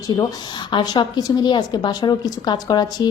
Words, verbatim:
ছিল আর সবকিছু মিলিয়ে আজকে বাসারও কিছু কাজ করাচ্ছি।